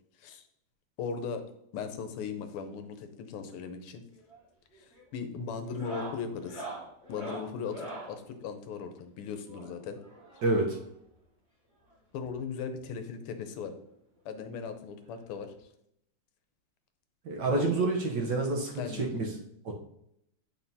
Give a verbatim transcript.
Orada ben sana sayayım, bak ben bunu not ettim sana söylemek için. Bir Bandırma vapuru yaparız. Bandırma vapuru Atatürk, Atatürk anıtı var orada. Biliyorsundur zaten. Evet. Sonra orada güzel bir teleferik tepesi var. Hadi hemen altında otopark da var. E, aracımızı oraya çekeriz. En azından sıkıntı Yani çekmeyiz. O